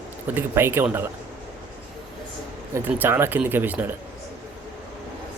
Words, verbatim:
కొద్దిగా పైకే ఉండాలి. ఇతను చాలా కిందకి వేసినాడు.